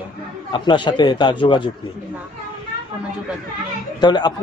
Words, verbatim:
আপনার সাথে তার যোগাযোগ নেই? না, কোনো যোগাযোগ নেই। তাহলে আপনি